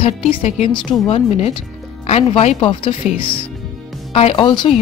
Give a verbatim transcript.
thirty seconds to one minute and wipe off the face. I also